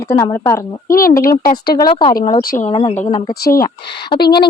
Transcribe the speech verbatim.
നമ്മൾ പറഞ്ഞു. ഇനി എന്തെങ്കിലും ടെസ്റ്റുകളോ കാര്യങ്ങളോ ചെയ്യണമെന്നുണ്ടെങ്കിൽ നമുക്ക് ചെയ്യാം. അപ്പോൾ ഇങ്ങനെ